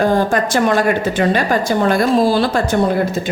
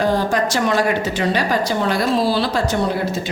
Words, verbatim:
പച്ചമുളക് എടുത്തിട്ടുണ്ട്. പച്ചമുളക് മൂന്ന് പച്ചമുളക് എടുത്തിട്ടുണ്ട്.